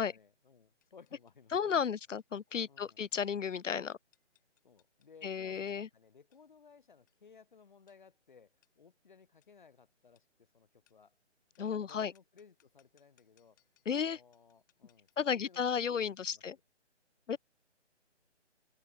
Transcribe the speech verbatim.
はい。うん、そういうのもありまえ、どうすね。なんですか？そのピートフうん。ィーチャリングみたいな。そう。で、当時なんへえ。かね、レコード会社の契約の問題があって、おおっぴらに書けなかったらしくて、その曲は。だからおお、はい。誰にもクレジットされてないんだけど、あええ！の、うん、そただギターこで残ってる要らしいんです。員として。え？